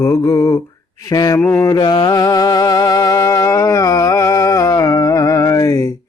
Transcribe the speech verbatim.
ওগো শ্যামরায়